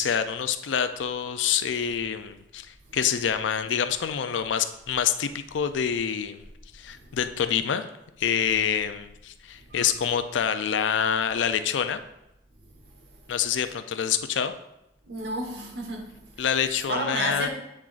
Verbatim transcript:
se dan unos platos eh, que se llaman, digamos, como lo más, más típico de, del Tolima. eh, es como tal la, la lechona. No sé si de pronto la has escuchado. No. La Ah, me hace, lechona.